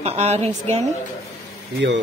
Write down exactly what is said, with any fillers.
Aaring gani? Hiyo